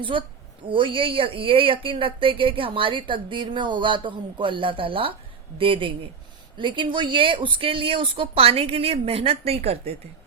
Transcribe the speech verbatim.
वो ये ये यकीन रखते कि, कि हमारी तकदीर में होगा तो हमको अल्लाह ताला दे देंगे, लेकिन वो ये उसके लिए उसको पाने के लिए मेहनत नहीं करते थे।